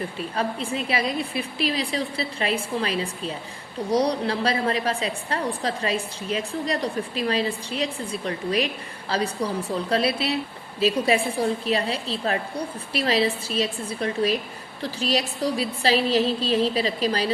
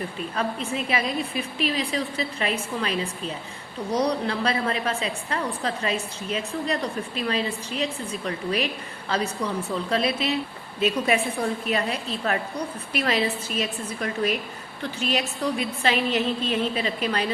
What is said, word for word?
Fifty. अब इसने क्या किया कि फिफ्टी में से उससे थ्राइस को माइनस किया, तो वो नंबर हमारे पास x था, उसका थ्राइस थ्री एक्स हो गया, तो fifty minus three x is equal to eight. अब इसको हम सोल्व कर लेते हैं। देखो कैसे सोल्व किया है ई पार्ट को। Fifty minus three x is equal to eight, तो थ्री एक्स तो विद साइन यहीं की यहीं पे रख के माइनस